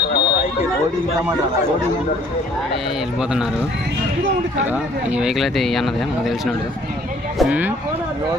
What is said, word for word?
వెళ్ళిపోతున్నారు. ఈ వెహికల్ అయితే అన్నదే మనకు తెలిసినాడు.